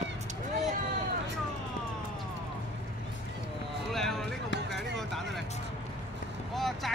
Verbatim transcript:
好靚喎！呢個冇計，呢個彈得嚟。哇！